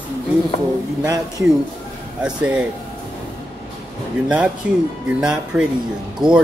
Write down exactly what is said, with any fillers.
You beautiful. You're not cute. I said, you're not cute. You're not pretty. You're gorgeous.